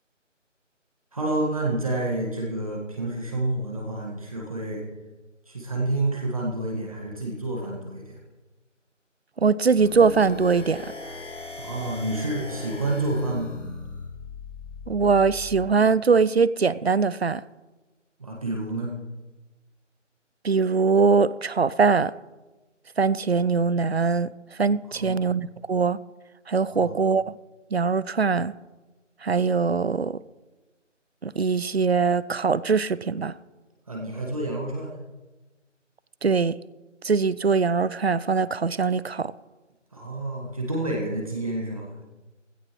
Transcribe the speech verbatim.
Hello，那你在这个平时生活的话，你是会去餐厅吃饭多一点，还是自己做饭多一点？我自己做饭多一点。哦，你是喜欢做饭吗？我喜欢做一些简单的饭，啊，比如呢？比如炒饭、番茄牛腩、番茄牛腩锅，还有火哦锅、羊肉串，还有一些烤制食品吧。啊，你还做羊肉串？对，自己做羊肉串，放在烤箱里烤。哦，就东北人的基因是吧？